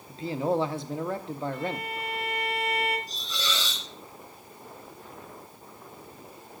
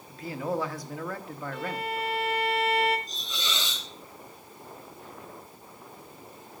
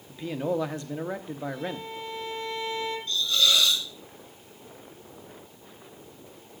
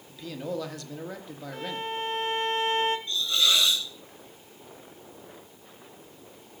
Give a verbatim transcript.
The pianola has been erected by Rennie.